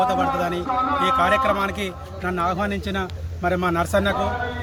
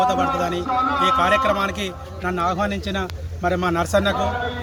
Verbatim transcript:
పడుతుందని ఈ కార్యక్రమానికి నన్ను ఆహ్వానించిన మరి మా నర్సన్నకు